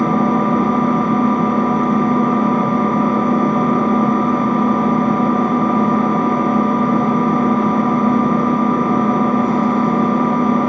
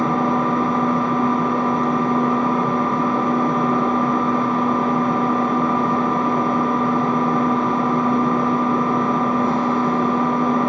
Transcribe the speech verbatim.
(no speech)